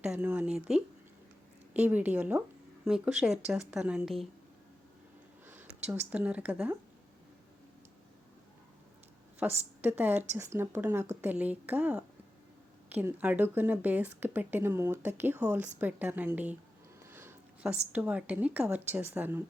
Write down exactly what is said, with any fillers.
పెట్టాను అనేది ఈ వీడియోలో మీకు షేర్ చేస్తానండి. చూస్తున్నారు కదా, ఫస్ట్ తయారు చేసినప్పుడు నాకు తెలియక కింద అడుగున బేస్కి పెట్టిన మూతకి హోల్స్ పెట్టానండి. ఫస్ట్ వాటిని కవర్ చేశాను.